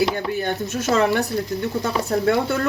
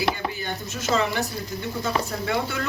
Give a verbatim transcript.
ايجابيات وشو شعور الناس اللي بتديكوا طاقه سلبيه وتقول